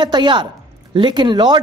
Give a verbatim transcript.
तैयार, लेकिन लॉर्ड